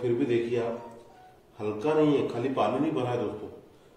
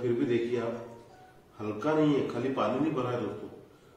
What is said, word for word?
फिर भी देखिए आप, हल्का नहीं है, खाली पानी नहीं भरा है दोस्तों,